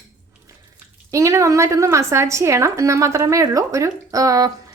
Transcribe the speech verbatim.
ഇങ്ങനെ നന്നായിട്ടൊന്ന് മസാജ് ചെയ്യണം. എന്നാൽ മാത്രമേ ഉള്ളൂ ഒരു